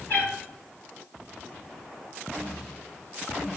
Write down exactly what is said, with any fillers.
(no speech)